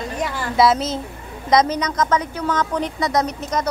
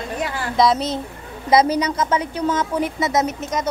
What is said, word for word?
Ang dami. Ang dami ng kapalit yung mga punit na damit ni Kato.